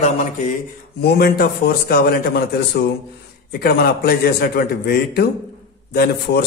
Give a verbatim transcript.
మనకి moment of force కావాలంటే మనకు తెలుసు, ఇక్కడ మనం అప్లై చేసినటువంటి వెయిట్ దాని ఫోర్స్